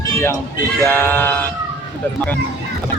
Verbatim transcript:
yang tidak bermakan